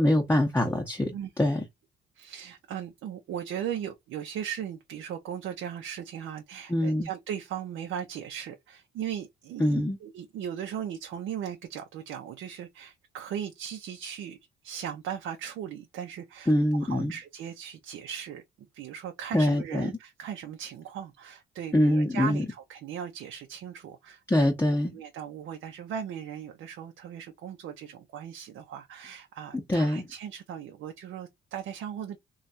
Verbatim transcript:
没有办法了去嗯。对。嗯，我我觉得有有些事，比如说工作这样的事情哈，呃，嗯。像对方没法儿解释。因为一嗯。一有的时候你从另外一个角度讲，我就是可以积极去想办法处理，但是不好嗯嗯。直接去解释。比如说看什么人，对对。看什么情况。对，比如说嗯嗯。家里头肯定要解释清楚，呃，对对。避免到误会。但是外面人有的时候，特别是工作这种关系的话，啊，它还对。牵扯到有个就是说大家相互的